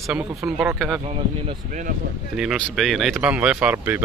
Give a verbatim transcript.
سامكم في المبروكه هذا اثنين وسبعين اخويا اثنين وسبعين. اي تبع نظيفه ربي.